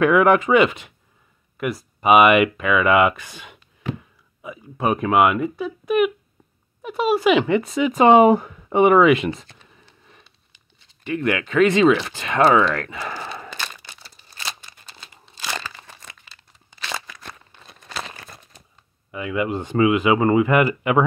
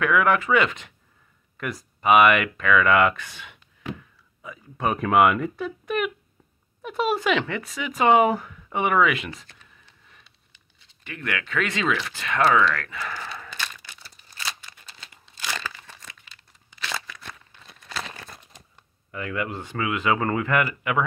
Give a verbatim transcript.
Paradox Rift. Because Pi, Paradox, uh, Pokemon, it, it, it, it's all the same. It's, it's all alliterations. Dig that crazy rift. Alright. I think that was the smoothest open we've had ever had.